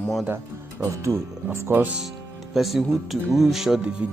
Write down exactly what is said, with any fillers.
murder of two. Of course, the person who, to, who shot the video